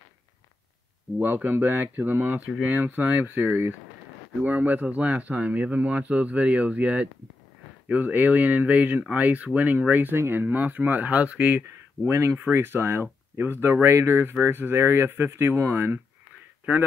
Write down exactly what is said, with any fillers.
Welcome back to the Monster Jam Snipe series. If you weren't with us last time, you haven't watched those videos yet. It was Alien Invasion Ice winning racing and Monster Mutt Husky winning freestyle. It was the Raiders versus Area fifty-one.